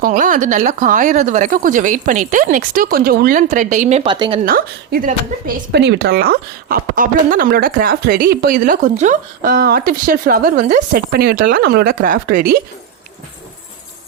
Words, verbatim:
வச்சுக்கோங்களேன். அது நல்லா காயறது வரைக்கும் கொஞ்சம் வெயிட் பண்ணிவிட்டு நெக்ஸ்ட்டு கொஞ்சம் உள்ளன் த்ரெட்டையுமே பார்த்தீங்கன்னா இதில் வந்து பேஸ்ட் பண்ணி விட்டுறலாம். அப் அவ்வளோ தான் நம்மளோட கிராஃப்ட் ரெடி. இப்போ இதில் கொஞ்சம் ஆர்டிஃபிஷியல் ஃப்ளவர் வந்து செட் பண்ணி விட்டுறலாம். நம்மளோட கிராஃப்ட் ரெடி.